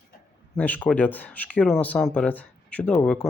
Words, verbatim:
не шкодять шкіру насамперед, чудово виконують